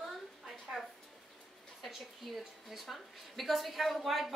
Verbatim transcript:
one. I have such a cute this one because we have a white